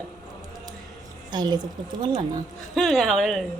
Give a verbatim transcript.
তাহলে তো করতে পারলাম না।